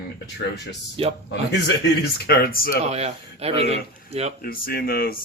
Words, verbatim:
atrocious yep. on these eighties cards. So, oh yeah, everything. Yep. You've seen those.